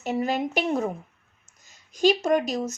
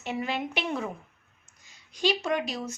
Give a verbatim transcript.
inventing room. He produced